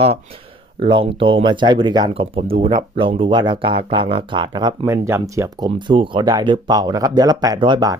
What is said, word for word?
ก็ลองโทรมาใช้บริการของผมดูนะครับลองดูว่าราคากลางอากาศนะครับแม่นยำเฉียบคมสู้เขาได้หรือเปล่านะครับเดือนละแปดร้อยบาท